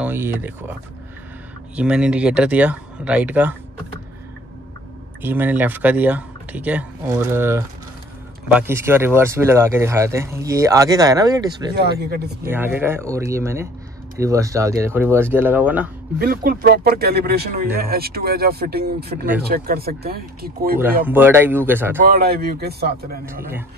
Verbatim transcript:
ये देखो आप, ये मैंने इंडिकेटर दिया राइट का, ये मैंने लेफ़्ट का दिया, ठीक है। और बाकी इसके बाद रिवर्स भी लगा के दिखाए थे। ये आगे का है ना भैया डिस्प्ले, ये आगे का डिस्प्ले, ये आगे का है। और ये मैंने रिवर्स डाल दिया, देखो रिवर्स गियर लगा हुआ ना, बिल्कुल प्रॉपर कैलिब्रेशन हुई है। एज टू एज आप फिटिंग फिटमेंट चेक कर सकते हैं कि कोई भी बर्ड आई व्यू के साथ बर्ड आई व्यू के साथ रहने वाला है।